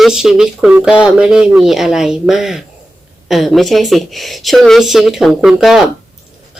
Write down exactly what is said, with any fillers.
ชีวิตคุณก็ไม่ได้มีอะไรมากเออไม่ใช่สิช่วงนี้ชีวิตของคุณก็